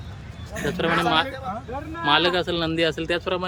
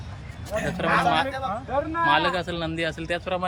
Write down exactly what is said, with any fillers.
त्याचप्रमाणे मा मालक असेल नंदी असेल त्याचप्रमाणे